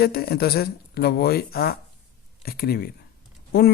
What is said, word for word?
Entonces lo voy a escribir.